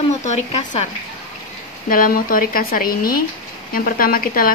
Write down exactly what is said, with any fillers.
Motorik kasar. Dalam motorik kasar ini, yang pertama kita lakukan